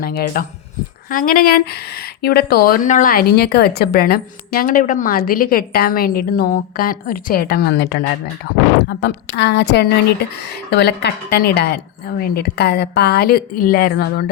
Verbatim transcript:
കേട്ടോ. അങ്ങനെ ഞാൻ ഇവിടെ തോരനുള്ള അരിഞ്ഞൊക്കെ വെച്ചപ്പോഴാണ് ഞങ്ങളുടെ ഇവിടെ മതിൽ കെട്ടാൻ വേണ്ടിയിട്ട് നോക്കാൻ ഒരു ചേട്ടൻ വന്നിട്ടുണ്ടായിരുന്നു കേട്ടോ. അപ്പം ആ ചേട്ടന് വേണ്ടിയിട്ട് ഇതുപോലെ കട്ടൻ ഇടാൻ വേണ്ടിയിട്ട് പാല് ഇല്ലായിരുന്നു, അതുകൊണ്ട്